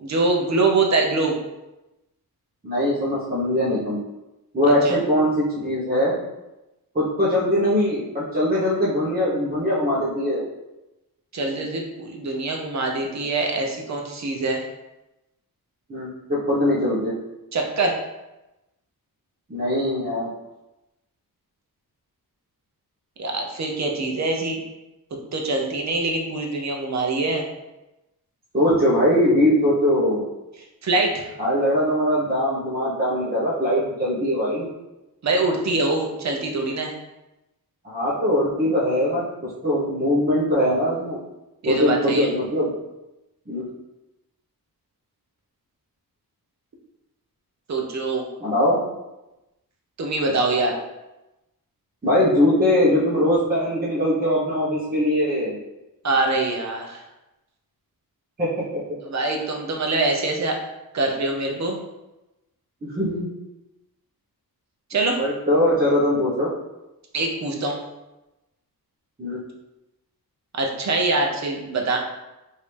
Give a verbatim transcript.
जो ग्लोब होता है, ग्लोब। नहीं समझ समझे नहीं तुम। वो अच्छा। ऐसी कौन सी चीज है खुद तो चलती नहीं और चलते चलते दुनिया दुनिया घुमा देती है। चलते चलते पूरी दुनिया घुमा देती है, ऐसी कौन सी चीज है? हम्म, जो खुद नहीं चलते। चक्कर। नहीं यार। यार फिर क्या चीज है ऐसी? खुद तो चलती नहीं लेकिन पूरी दुनिया घुमा रही है। सोचो भाई डीप सोचो। फ्लाइट। आज लग रहा तुम्हारा दाम दिमाग काम नहीं कर रहा, फ्लाइट तो चलती है भाई। भाई उड़ती है वो, चलती थोड़ी ना है। हाँ तो उड़ती तो है ना, कुछ तो मूवमेंट तो है ना उसमें। ये तो सोचो बात सही है। सोचो सोचो। हम्म, सोचो। बताओ। तुम ही बताओ यार। भाई जूते जो तुम रोज पहन के निकलते हो अपना ऑफिस के लिए। आ रही यार। भाई तुम तो मतलब ऐसे ऐसे कर रहे हो मेरे को। चलो। भाई तो चलो तुम पूछो। एक पूछता हूँ। हम्म, अच्छा ही याद से बता।